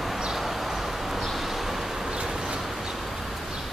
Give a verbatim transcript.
(no speech)